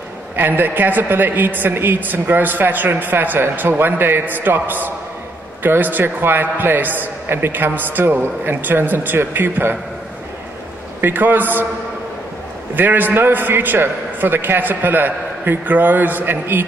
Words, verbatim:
And the caterpillar eats and eats and grows fatter and fatter until one day it stops, goes to a quiet place and becomes still and turns into a pupa. Because there is no future for the caterpillar who grows and eats